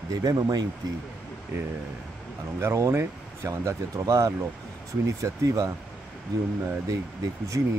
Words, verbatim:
dei bei momenti eh, a Longarone, siamo andati a trovarlo su iniziativa di un, dei, dei cugini